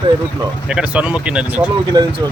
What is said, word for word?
రూట్లో ఎక్కడ స్వర్ణముఖి నది స్వర్ణముఖి నది నుంచి